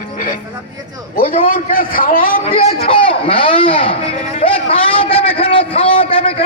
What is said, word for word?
হুজুরকে সালাম দিয়েছো? না। এ তা দেবে কেন?